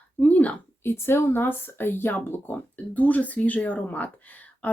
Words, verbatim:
Ніна. І це у нас яблуко. Дуже свіжий аромат.